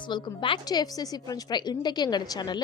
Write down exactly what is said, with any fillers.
Welcome back to FCC French fry. இன்றைக்கு எங்களோட சேனலில்